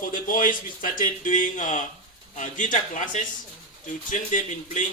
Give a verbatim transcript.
For the boys, we started doing uh, uh, guitar classes to train them in playing